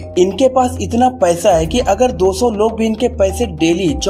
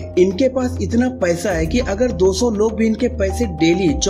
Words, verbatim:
इनके पास इतना पैसा है कि अगर दो सौ लोग भी इनके पैसे डेली